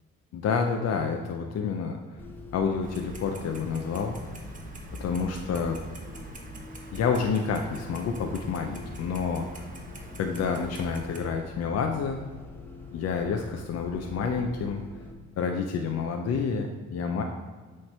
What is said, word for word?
Да-да-да, это вот именно аудиотелепорт я бы назвал, потому что я уже никак не смогу побыть маленьким, но когда начинает играть Меладзе, я резко становлюсь маленьким, родители молодые, я ма